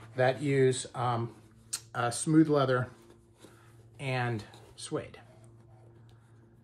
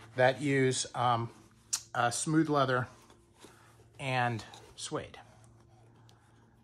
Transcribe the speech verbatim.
that use um, uh, smooth leather and suede.